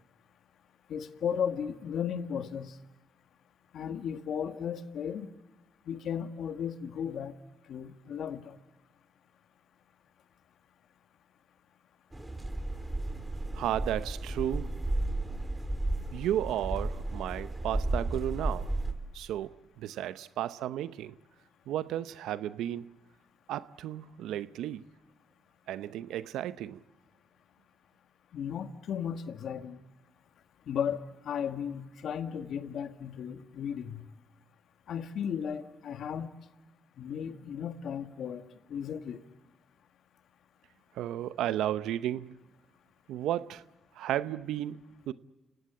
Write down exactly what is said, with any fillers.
is part of the learning process, and if all else fails, we can always go back to elevator. Ha, that's true. You are my pasta guru now. So, besides pasta making, what else have you been up to lately? Anything exciting? Not too much exciting, but I've been trying to get back into reading. I feel like I haven't made enough time for it recently. Oh, I love reading. What have you been